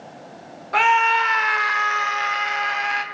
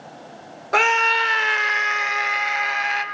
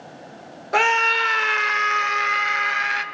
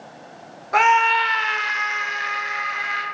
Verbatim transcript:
(no speech)